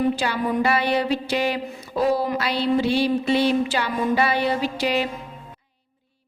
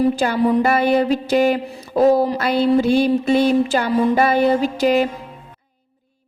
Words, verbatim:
चामुंडाय विच्चे। ओम ऐं ह्रीं क्लीं चामुंडाय विच्चे।